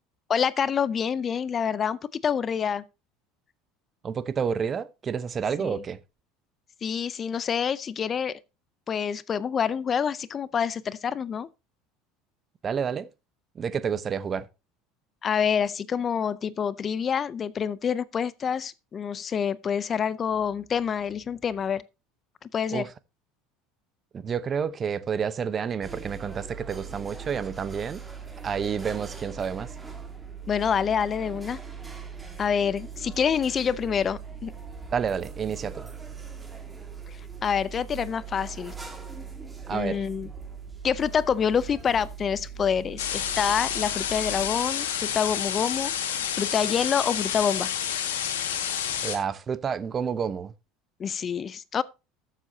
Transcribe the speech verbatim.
Hola Carlos, bien, bien, la verdad, un poquito aburrida. ¿Un poquito aburrida? ¿Quieres hacer algo o Sí, qué? sí, sí, no sé, si quiere, pues podemos jugar un juego así como para desestresarnos, ¿no? Dale, dale. ¿De qué te gustaría jugar? A ver, así como tipo trivia de preguntas y respuestas, no sé, puede ser algo, un tema, elige un tema, a ver, ¿qué puede Uf, ser? yo creo que podría ser de anime porque me contaste que te gusta mucho y a mí también. Ahí vemos quién sabe más. Bueno, dale, dale de una. A ver, si quieres inicio yo primero. Dale, dale, inicia tú. A ver, te voy a tirar una fácil. A ver, Mm, ¿Qué fruta comió Luffy para obtener sus poderes? ¿Está la fruta de dragón, fruta gomu gomu, fruta de hielo o fruta bomba? la fruta Gomu Gomu. Sí. Oh.